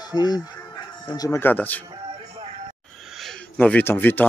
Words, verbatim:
i będziemy gadać. No witam, witam.